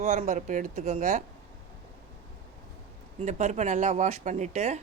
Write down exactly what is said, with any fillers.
துவரம் பருப்பு எடுத்துக்கோங்க. இந்த பருப்பை நல்லா வாஷ் பண்ணிவிட்டு